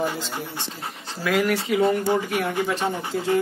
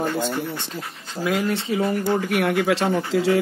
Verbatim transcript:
इसकी मेन इसकी long coat की यहाँ की पहचान होती है जो